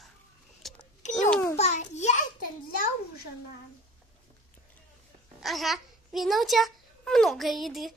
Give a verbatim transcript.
Клюпа, яйца для ужина. Ага, видно, у тебя много еды.